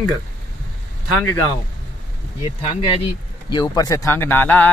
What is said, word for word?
थंग गांव, ये थंग है जी, ये ऊपर से थंग नाला